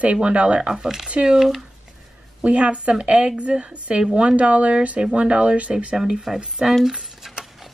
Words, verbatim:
save one dollar off of two. We have some eggs, save one dollar, save one dollar, save seventy-five cents.